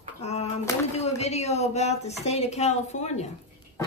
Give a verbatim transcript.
I'm going to do a video about the state of California.